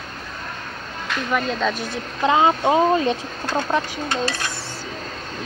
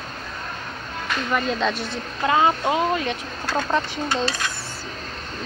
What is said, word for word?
Tem variedade de prato. Olha, tive que comprar um pratinho desse.